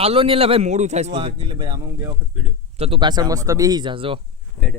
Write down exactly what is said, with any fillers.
હાલો ને એટલે ભાઈ મોડું થાય છે. ભાઈ આમાં હું બે વખત પીડ્યો તો તું પાછળ મસ્ત બેહી જા જો.